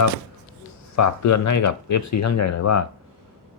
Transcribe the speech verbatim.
ครับฝากเตือนให้กับ เอฟ ซี ทั้งใหญ่หน่อยว่า